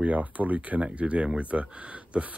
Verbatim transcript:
We are fully connected in with the, the